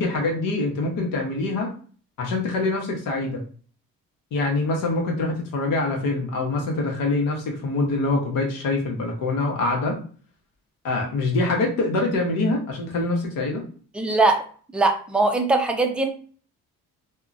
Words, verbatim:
الحاجات دي أنتِ ممكن تعمليها عشان تخلّي نفسِك سعيدة، يعني مثلًا ممكن تروحي تتفرّجي على فيلم أو مثلًا تدخّلي نفسِك في mood اللي هو كوباية الشاي في البلكونة وقاعدة، آآ مش دي حاجات تقدري تعمليها عشان تخلّي نفسِك سعيدة؟ لأ، لأ، ما هو أنت الحاجات دي